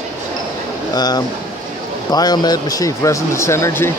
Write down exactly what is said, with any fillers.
Um, Biomed machines, resonance energy.